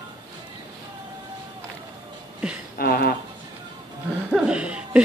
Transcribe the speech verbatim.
Uh-huh.